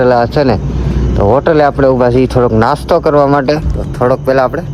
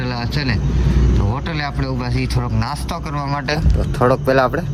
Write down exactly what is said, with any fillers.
છે ને તો હોટલે આપણે ઊભા છીએ થોડોક નાસ્તો કરવા માટે. તો થોડોક પહેલાં આપણે